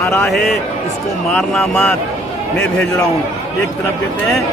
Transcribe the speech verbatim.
आ रहा है, इसको मारना मत, मैं भेज रहा हूँ। एक तरफ कहते हैं